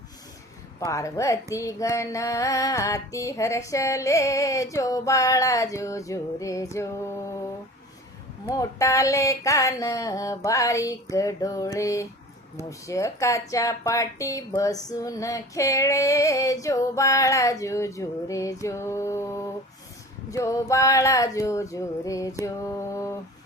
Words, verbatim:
પાર્વતી ગણાતી હર્ષલે જો બાળા જોજો રે જો મોટા લે કાન બારીક ડોळे मुशकाच्या पाटी बसून खेळे जो बाळा जोजो रे जो जो बाळा जोजो रे जो